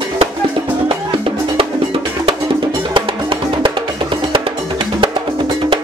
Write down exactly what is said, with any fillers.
(no speech)